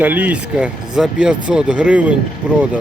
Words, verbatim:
Італійська за п'ятсот гривень продана.